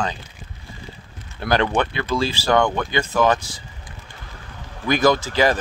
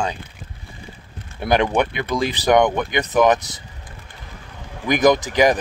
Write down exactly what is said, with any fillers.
No matter what your beliefs are, what your thoughts, we go together.